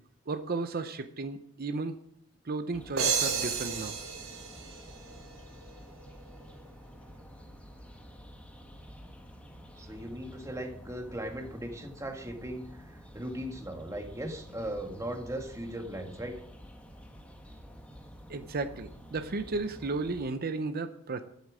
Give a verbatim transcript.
Work hours are shifting, even clothing choices are different now. So you mean to say like uh, climate predictions are shaping routines now? Like yes, uh, not just future plans, right? Exactly. The future is slowly entering the pre-